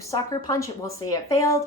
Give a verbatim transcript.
sucker punch, we'll say it failed.